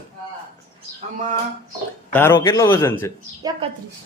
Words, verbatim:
આમાં તારો કેટલો વજન છે? એકત્રીસ.